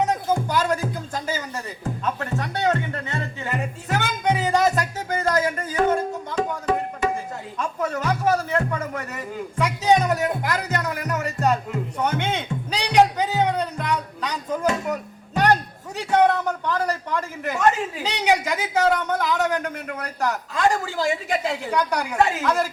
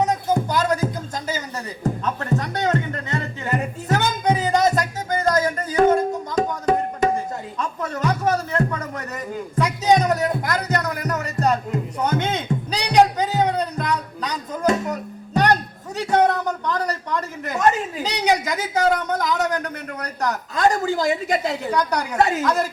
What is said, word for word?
பார்வதிக்கும் சண்டை வந்தது. அப்படி சண்டை வருகின்ற நேரத்தில் சிவன் பெரியதா சக்தி பெரியதா என்று இருவருக்கும் வாக்குவாதம் ஏற்பட்டது. அப்போது வாக்குவாதம் ஏற்படும் போது சக்தியானவள் பார்வதியானவள் என்ன உரைத்தாள்? சுவாமி, நீங்கள் பெரியவர் என்றால் நான் சொல்வது போல் நான் சுதி தவறாமல் பாடலை பாடுகின்றேன், நீங்கள் ஜதி தவறாமல் ஆட வேண்டும் என்று உரைத்தார். ஆட முடியுமா என்று கேட்டார்கள். அதற்கு